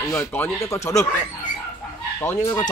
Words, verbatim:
Mọi người có những cái con chó đực đấy, có những cái con chó